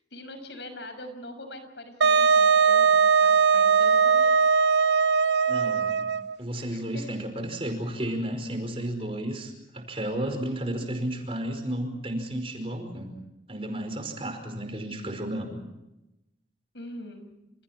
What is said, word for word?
Se não tiver nada, eu não vou mais aparecer nos encontros de amigos, tá? Aí você vai saber. Não, vocês dois têm que aparecer, porque, né, sem vocês dois, aquelas brincadeiras que a gente faz não tem sentido algum. Ainda mais as cartas, né, que a gente fica jogando. Uhum.